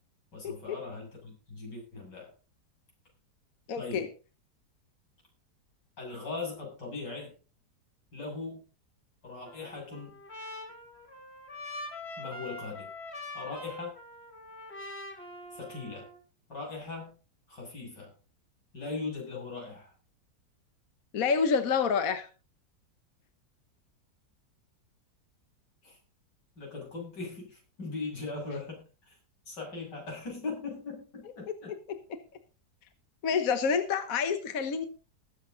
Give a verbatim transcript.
وسوف أرى هل تجيبين أم لا. طيب، اوكي. الغاز الطبيعي له رائحة، ما هو القادم؟ رائحة ثقيلة، رائحة خفيفة، لا يوجد له رائحة. لا يوجد له رائحة. لقد قمت بإجابة صحيحة. ماشي، عشان انت عايز تخليني